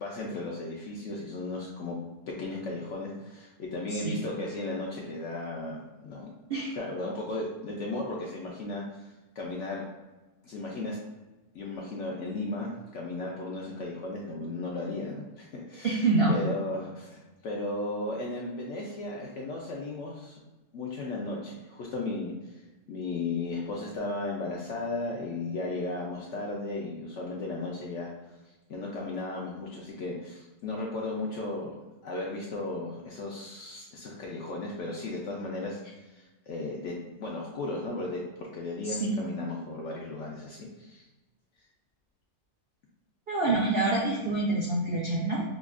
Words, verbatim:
pasa entre los edificios y son unos como pequeños callejones. Y también he visto que Sí, así en la noche te da, no, claro, da un poco de, de temor porque se imagina caminar, se imagina, yo me imagino en Lima caminar por uno de esos callejones, no, no lo haría, ¿no? no. Pero, pero en, en Venecia es que no salimos mucho en la noche. Justo mi, mi esposa estaba embarazada y ya llegábamos tarde y usualmente en la noche ya, ya no caminábamos mucho, así que no recuerdo mucho haber visto esos, esos callejones, pero sí, de todas maneras, eh, de, bueno, oscuros, ¿no? Pero de- porque de día sí Sí. caminamos por varios lugares así. Pero bueno, la verdad que estuvo interesante la charla.